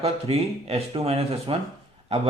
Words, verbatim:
का three S to minus S one. આ